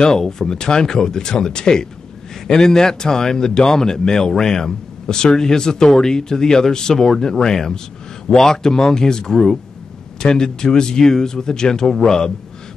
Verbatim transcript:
know from the time code that's on the tape. And in that time, the dominant male ram asserted his authority to the other subordinate rams, walked among his group, tended to his ewes with a gentle rub,